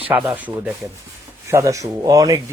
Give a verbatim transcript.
সাদা শু দেখেন, সাদা শু অনেক